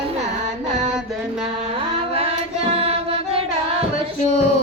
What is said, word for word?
નાદના વાજા વગડાવશો.